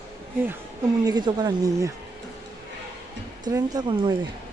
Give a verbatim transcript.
Mira, un muñequito para niña. treinta con nueve.